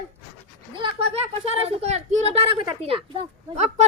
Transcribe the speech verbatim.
গেলা কবে কসারে শুকো তিন ডারা কই তারতি না